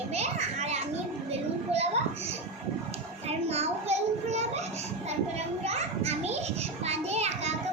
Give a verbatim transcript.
আর আমি বেলুন ফোলাবো আর মাও বেলুন ফোলাবে। তারপর আমরা আমি বাঁধে একা একা